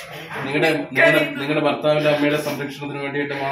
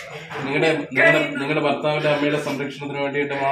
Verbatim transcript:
നിങ്ങളുടെ നിങ്ങളുടെ ഭർത്താവിന്റെ അമ്മയുടെ സംരക്ഷണത്തിന് വേണ്ടിയിട്ട്